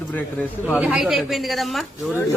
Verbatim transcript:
Break race height అయిపోయింది కదమ్మా.